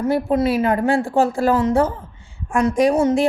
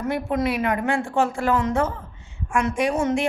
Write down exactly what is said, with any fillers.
ఇప్పుడు నీ నడుము ఎంత కొలతలో ఉందో అంతే ఉంది